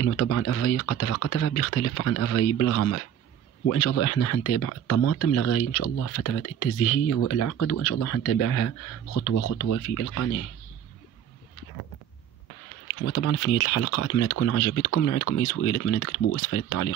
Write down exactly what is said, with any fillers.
انه طبعا افاي قطفة قطفة بيختلف عن افاي بالغمر. وان شاء الله احنا حنتابع الطماطم لغاية ان شاء الله فترة التزهير والعقد، وان شاء الله حنتابعها خطوة خطوة في القناة. وطبعا في نهاية الحلقة اتمنى تكون عجبتكم. لو عندكم اي سؤال اتمنى تكتبوه اسفل التعليق.